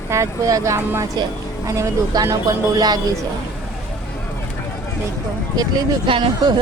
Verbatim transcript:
રાજપુરા ગામમાં છે અને દુકાનો પણ બહુ લાગી છે. દેખો કેટલી દુકાનો